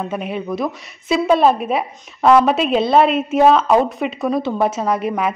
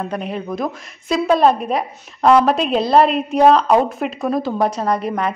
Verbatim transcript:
ಅಂತಾನೆ ಹೇಳ್ಬೋದು. ಸಿಂಪಲ್ ಆಗಿದೆ ಮತ್ತು ಎಲ್ಲ ರೀತಿಯ ಔಟ್ಫಿಟ್ಗೂ ತುಂಬ ಚೆನ್ನಾಗಿ ಮ್ಯಾಚ್